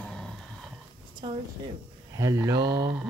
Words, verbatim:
Hello